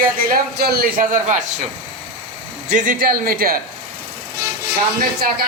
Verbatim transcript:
দিলাম চল্লিশ হাজার পাঁচশো ডিজিটাল মিটার, সামনের চাকা